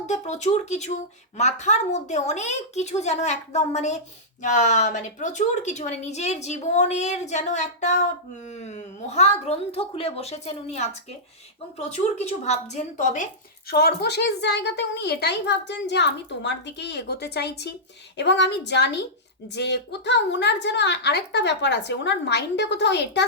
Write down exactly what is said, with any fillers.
মধ্যে প্রচুর কিছু, মাথার মধ্যে অনেক কিছু যেন একদম মানে মানে প্রচুর কিছু, মানে নিজের জীবনের যেন একটা মহাগ্রন্থ খুলে বসেছেন উনি আজকে, এবং প্রচুর কিছু ভাবছেন। তবে সর্বশেষ জায়গাতে উনি এটাই ভাবছেন যে আমি তোমার দিকেই এগোতে চাইছি, এবং আমি জানি যে কোথাও ওনার যেন আরেকটা ব্যাপার আছে, ওনার মাইন্ডে কোথাও এটা